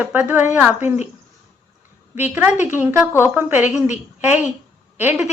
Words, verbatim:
చెప్పద్దు అని ఆపింది. విక్రాంతికి ఇంకా కోపం పెరిగింది. హేయ్, ఏంటిది?